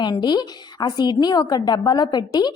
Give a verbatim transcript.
అండి ఆ సీడ్ని ఒక డబ్బాలో పెట్టి